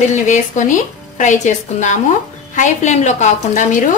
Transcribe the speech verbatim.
దీన్ని వేసుకొని ఫ్రై చేసుకుందాము. హై ఫ్లేమ్ లో కాకుండా మీరు